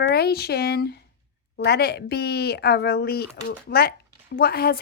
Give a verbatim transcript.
Let it be a relief. Let what has